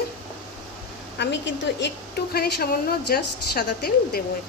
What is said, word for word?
আমি কিন্তু একটুখানি সামান্য জাস্ট সাদা তেল দেবো।